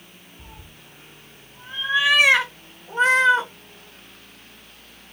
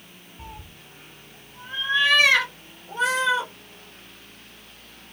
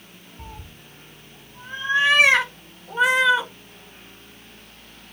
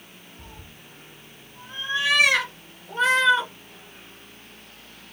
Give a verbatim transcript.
(no speech)